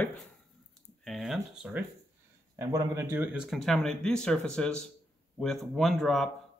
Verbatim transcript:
and sorry, and what I'm going to do is contaminate these surfaces with one drop